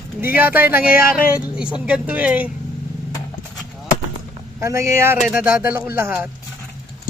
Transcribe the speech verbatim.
Hindi nga tayo nangyayari. Isang ganito eh. Ang nangyayari, nadadala ko lahat.